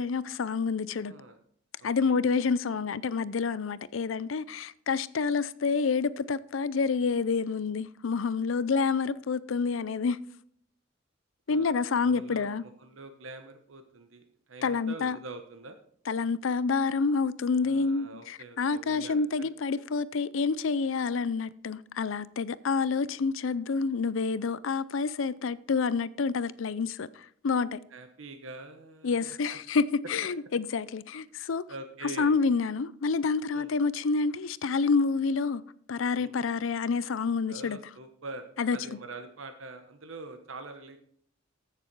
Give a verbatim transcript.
అని ఒక సాంగ్ ఉంది చూడు. ఆ! అది ఓకే. Motivation song. అంటే మధ్యలో అనమాట. ఏదంటే కష్టాలొస్తే ఏడుపు తప్ప జరిగేదేముంది, మొహంలో గ్లామర్ పోతుంది అనేది. ఆ! వినలేదా సాంగ్ ఎప్పుడు? మొహంలో మొహంలో గ్లామర్ పోతుంది. టైమంతా తలంతా వృధా అవుతుందా? తలంతా భారం ఆ! అవుతుంది. ఓకే. ఓకే. ఆకాశం విన్నాను. ఆ! తెగి పడిపోతే ఏం చెయ్యాలన్నట్టు. అలా తెగ ఆలోచించొద్దు. నువ్వేదో ఆపేసే తట్టు అన్నట్టు ఉంటది లైన్స్. బావుంటాయి. హ్యాపీగా యెస్. ఎగ్జాక్ట్‌లీ. సో, ఆ ఓకే. సాంగ్ విన్నాను. మళ్ళీ దాని తర్వాత హ్మ్. ఏమొచ్చిందంటే 'స్టాలిన్' మూవీలో 'పరారే హ్మ్. పరారే' అనే సాంగ్ ఉంది ఓహ్! చూడు. సూపర్. అది అదొచ్చింది. మరి అది పాట అందులో చాలా రిలీ